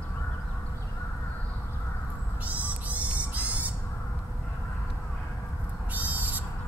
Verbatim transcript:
(no speech)